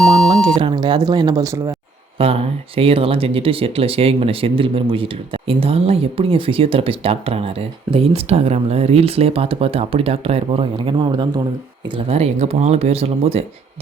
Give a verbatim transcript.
மானலாம் கேட்குறானுங்களே, அதுக்கெலாம் என்ன பதில் சொல்லுவேன்? செய்கிறதெல்லாம் செஞ்சுட்டு ஷெட்டில் ஷேவிங் பண்ண செந்தில் மாரி முடிச்சிட்டு இருக்கேன். இந்த ஆள்லாம் எப்படிங்க ஃபிசியோதெரபிஸ்ட் டாக்டர் ஆனார்? இந்த இன்ஸ்டாகிராமில் ரீல்ஸ்லேயே பார்த்து பார்த்து அப்படி டாக்டர் ஆகிருப்போம். எனக்கு என்னமோ அப்படி தான் தோணுது. இதில் வேறு எங்கே போனாலும் பேர் சொல்லும்போது